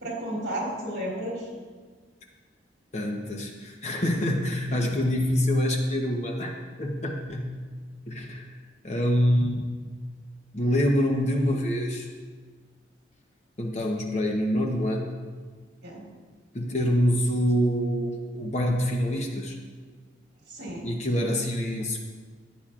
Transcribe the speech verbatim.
para contar, te lembras? Tantas. Acho que o difícil é escolher uma. Hum, lembro-me de uma vez, quando estávamos para aí no nono ano, Yeah. de termos o, o baile de finalistas. E Sim. aquilo era assim